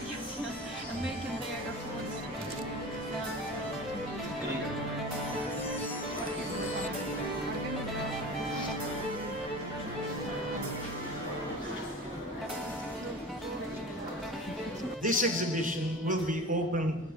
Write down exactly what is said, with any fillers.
Yes, yes. I'm making the applause. This exhibition will be open